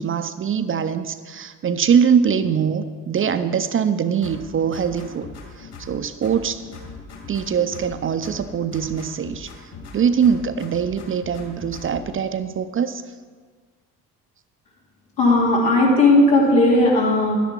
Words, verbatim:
must be balanced. When children play more, they understand the need for healthy food. So, sports teachers can also support this message. Do you think daily playtime improves the appetite and focus? Uh, I think uh, play. Uh,